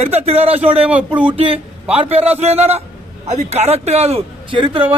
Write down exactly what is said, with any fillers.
చరిత్ర తిరగరాసినోడేమో ఇప్పుడు ఉట్టి వారి పేరు రాసులేందా అది కరెక్ట్ కాదు. చరిత్ర